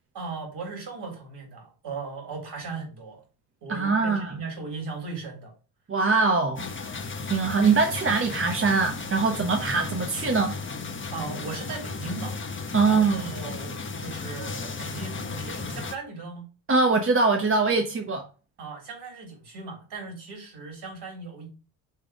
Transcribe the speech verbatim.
啊，不是生活层面的，呃，哦，爬山很多，我应这是应啊，该是我印象最深的。哇哦，挺好。你一般去哪里爬山啊？然后怎么爬？怎么去呢？啊，我是在北京嘛，然后哦，就是北京不是也有香山，你知道吗？啊，我知道，我知道，我也去过。啊，香山是景区嘛，但是其实香山有